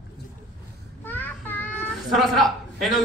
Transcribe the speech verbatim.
そろそろ